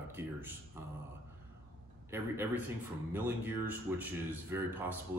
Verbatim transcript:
gears. Uh, every everything from milling gears, which is very possible